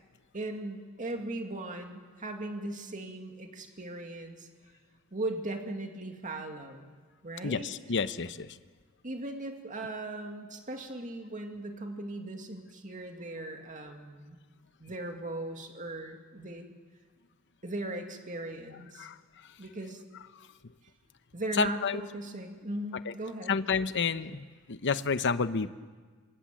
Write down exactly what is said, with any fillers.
and everyone having the same experience would definitely follow, right? Yes, yes, yes, yes. Even if, um, especially when the company doesn't hear their um, their voice or they their experience, because they're not Sometimes, focusing. Mhm. okay. Go ahead. Sometimes in, just for example, B P O.